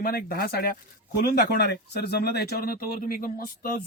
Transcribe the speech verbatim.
किमान एक दहा साड्या खोलून दाखवणार आहे सर. जमलं तर याच्यावरनं तोवर तुम्ही एकदम मस्त